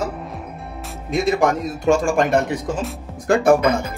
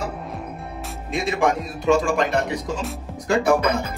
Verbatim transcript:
धीरे धीरे पानी थोड़ा थोड़ा पानी डाल के इसको हम इसका टब बना देंगे।